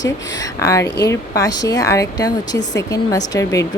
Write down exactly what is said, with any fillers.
আর এর পাশে আরেকটা হচ্ছে সেকেন্ড মাস্টার বেডরুম।